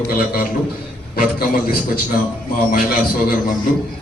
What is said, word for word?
కళాకారులు, బతుకమ్మలు తీసుకొచ్చిన మా మహిళా సోదరుమణులు